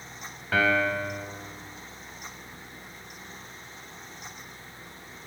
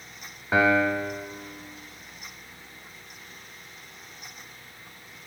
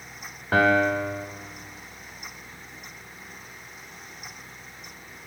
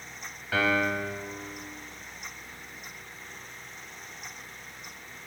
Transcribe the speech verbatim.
(no speech)